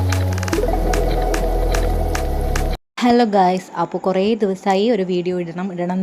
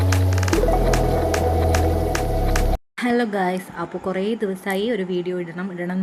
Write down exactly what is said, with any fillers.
hello guys, അപ്പോൾ കുറേ ദിവസമായി ഒരു വീഡിയോ ഇടണം ഇടണം